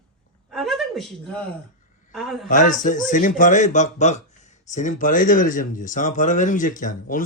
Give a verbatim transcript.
Anladın mı şimdi? Ha. Hayır se- senin parayı bak bak senin parayı da vereceğim diyor. Sana para vermeyecek yani. Onu